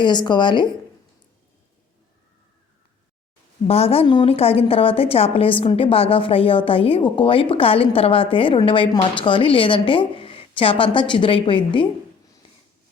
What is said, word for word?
వేసుకోవాలి. బాగా నూనె కాగిన తర్వాతే చేపలు వేసుకుంటే బాగా ఫ్రై అవుతాయి. ఒకవైపు కాలిన తర్వాతే రెండు వైపు మార్చుకోవాలి, లేదంటే చేప అంతా చిదురైపోయిద్ది.